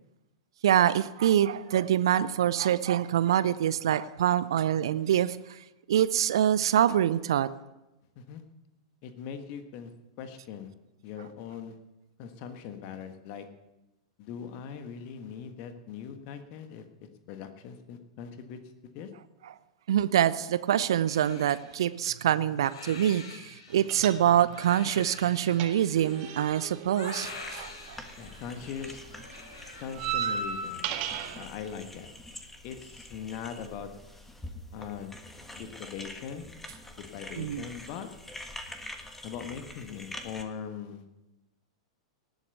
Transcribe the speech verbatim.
Yeah, it did. The demand for certain commodities like palm oil and beef, it's a sobering thought. Hmm. It makes you con- question your own consumption patterns. Like, do I really need that new gadget if its production con- contributes to this? That's the questions on that keeps coming back to me. It's about conscious consumerism, I suppose. Yeah, conscious consumerism. Uh, I like that. It's not about uh, deprivation, deprivation, but about making informed